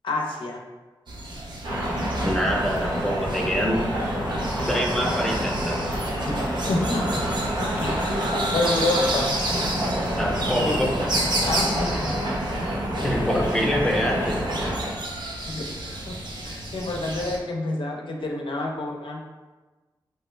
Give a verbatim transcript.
Asia. Nada, tampoco te quedan tres más para intentar. Tampoco. Por fin le pegaste. Lo importante era que empezaba, que terminaba con una.